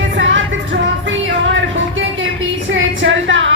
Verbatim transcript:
साथ ट्रॉफी और बुके के पीछे चलता